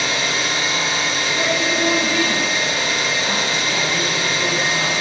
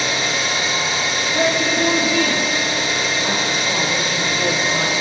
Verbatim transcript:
Twenty-four G. That's quite a different ballpark.